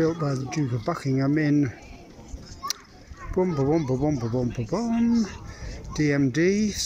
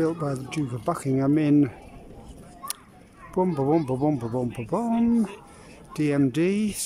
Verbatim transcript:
Built by the Duke of Buckingham in boom, boom, boom, boom, boom, boom, boom, D M D.